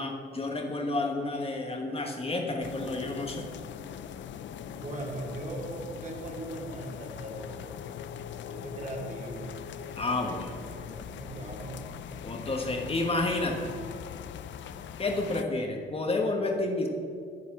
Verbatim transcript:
yo recuerdo alguna de alguna siete, recuerdo yo, no sé. Bueno, yo tengo alguna creativo. Ah, bueno. Entonces, imagínate, ¿qué tú prefieres? ¿Poder volverte invisible